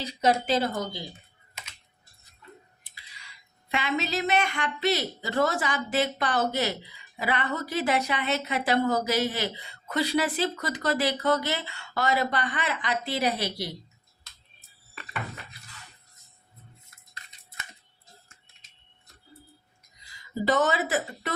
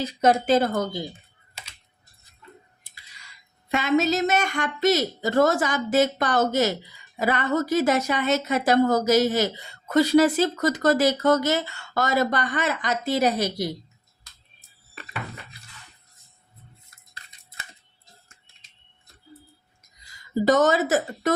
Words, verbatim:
करते रहोगे। फैमिली में हैप्पी रोज आप देख पाओगे। राहु की दशा है खत्म हो गई है। खुशनसीब खुद को देखोगे और बाहर आती रहेगी। Door to